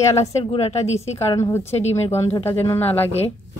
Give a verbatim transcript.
এলাচের গুঁড়াটা দিছি কারণ হচ্ছে ডিমের গন্ধটা যেন না লাগে।